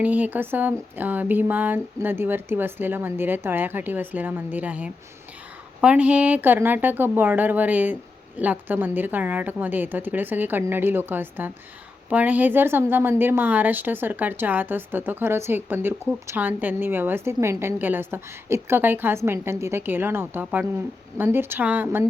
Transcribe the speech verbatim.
आणि हे कसं भीमा नदीवरती वसलेलं मंदिर आहे, तळ्याकाठी वसलेलं मंदिर आहे. पण हे कर्नाटक बॉर्डरवर लागतं मंदिर, कर्नाटकमध्ये येतं. तिकडे सगळे कन्नडी लोक असतात. पण हे जर समजा मंदिर महाराष्ट्र सरकारच्या आत असतं तर खरंच हे मंदिर खूप छान त्यांनी व्यवस्थित मेंटेन केलं असतं. इतकं काही खास मेंटेन तिथे केलं नव्हतं, पण मंदिर छान मंदिर